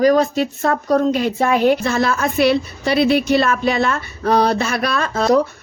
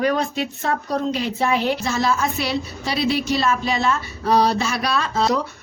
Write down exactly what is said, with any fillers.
व्यवस्थित साफ करून घ्यायचा आहे. झाला असेल तरी देखील आपल्याला धागा तो